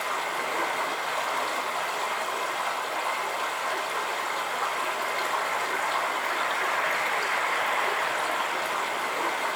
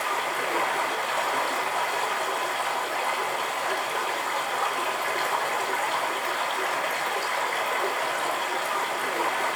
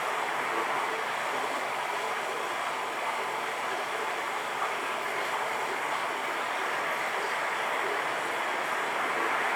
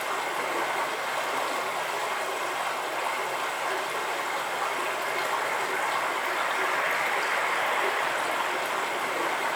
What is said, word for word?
(no speech)